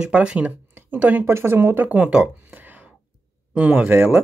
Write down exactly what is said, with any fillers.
de parafina. Então, a gente pode fazer uma outra conta, ó. Uma vela